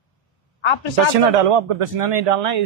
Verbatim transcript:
आप दक्षिणा डालो, आपको दक्षिणा नहीं डालना है।